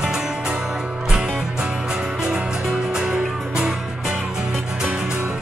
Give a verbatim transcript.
(no speech)